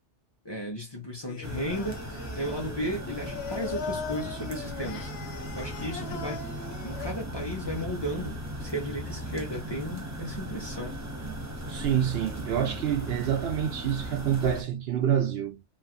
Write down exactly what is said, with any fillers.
é, distribuição de renda. Aí o lado B, ele acha tais outras coisas sobre esses temas. Acho que isso que vai, cada país vai moldando se a direita e a esquerda, tem essa impressão. Sim, sim. Eu acho que é exatamente isso que acontece aqui no Brasil.